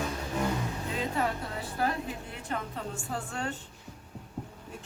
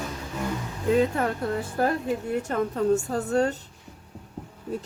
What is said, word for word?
Evet arkadaşlar, hediye çantamız hazır.